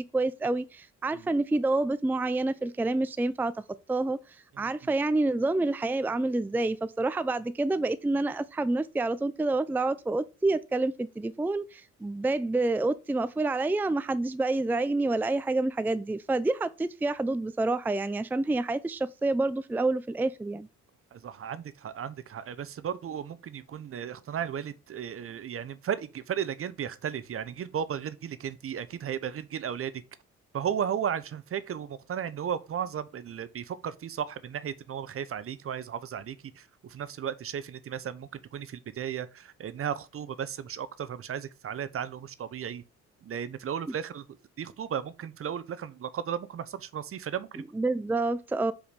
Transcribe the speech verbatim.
كويس أوي، عارفة إن في ضوابط معيّنة في الكلام مش هينفع أتخطاها، إمم، عارفة يعني نظام الحياة يبقى عامل إزاي، فبصراحة بعد كده بقيت إن أنا أسحب نفسي على طول كده وأطلع أقعد في أوضتي أتكلم في التليفون، باب أوضتي مقفول عليَّ، ما حدش بقى يزعجني ولا أي حاجة من الحاجات دي، فدي حطيت فيها حدود بصراحة يعني عشان هي حياتي الشخصية برضه في الأول وفي الآخر يعني. صح، عندِك حق، عندِك حق، بس برضه ممكن يكون اقتناع الوالد آآ، يعني فرق ج فرق الأجيال بيختلف، يعني جيل بابا غير جيلِك أنتِ، أكيد هيبقى غير جيل أولادِك، فهو هو عشان فاكر ومقتنع إن هو معظم اللي بيفكّر فيه صح من ناحية إن هو خايف عليكِ وعايز يحافظ عليكِ، وفي نفس الوقت شايف إن أنتِ مثلًا ممكن تكوني في البداية إنها خطوبة بس مش أكتر، فمش عايزِك تتعلقي تعلُّق مش طبيعي، لإن في الأول وفي الآخر دي خطوبة، ممكن في الأول وفي الآخر لا قدر الله ممكن ما يحصلش نصيب، فده ممكن يكون بالضبط آه.